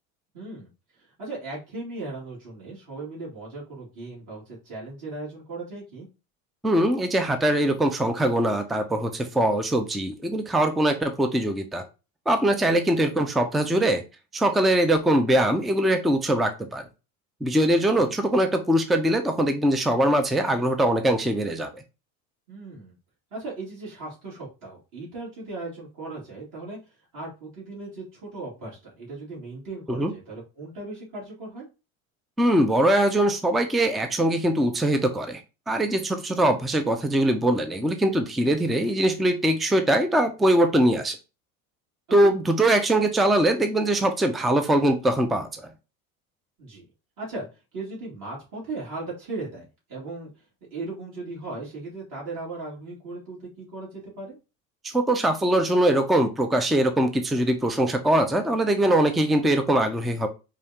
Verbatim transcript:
হুম। আচ্ছা, একঘেয়েমি এড়ানোর জন্যে সবাই মিলে মজার কোনো গেম বা হচ্ছে চ্যালেঞ্জের আয়োজন করা যায় কি? হুম, এই যে হাঁটার এরকম সংখ্যা গোনা, তারপর হচ্ছে ফল, সবজি এগুলি খাওয়ার কোনো একটা প্রতিযোগিতা। বা আপনার চাইলে কিন্তু এরকম সপ্তাহ জুড়ে সকালের এরকম ব্যায়াম এগুলোর একটা উৎসব রাখতে পারেন। বিজয়ীদের জন্য ছোট কোনো একটা পুরস্কার দিলে তখন দেখবেন যে সবার মাঝে আগ্রহটা অনেকাংশেই বেড়ে যাবে। হুম। আচ্ছা, এই যে, যে স্বাস্থ্য সপ্তাহ, এইটার যদি আয়োজন করা যায় তাহলে আর প্রতিদিনের যে ছোট অভ্যাসটা এটা যদি মেইনটেইন হু, করা হু। যায় তাহলে কোনটা বেশি কার্যকর হয়? হুম, বড় আয়োজন সবাইকে একসঙ্গে কিন্তু উৎসাহিত করে। আর এই যে ছোট, ছোট অভ্যাসের কথা যেগুলি বললেন, এগুলি কিন্তু ধীরে, ধীরে এই জিনিসগুলির টেকসইটা এটা পরিবর্তন নিয়ে আসে। তো ওকে। দুটো একসঙ্গে চালালে দেখবেন যে সবচেয়ে ভালো ফল কিন্তু তখন পাওয়া যায়। জি। আচ্ছা, কেউ যদি মাঝপথে হালটা ছেড়ে দেয় এবং এরকম যদি হয় সেক্ষেত্রে তাদের আবার আগ্রহী করে তুলতে কি করা যেতে পারে? ছোট সাফল্যের জন্য এরকম প্রকাশ্যে এরকম কিছু যদি প্রশংসা করা যায়, তাহলে দেখবেন অনেকেই কিন্তু এরকম আগ্রহী হবে।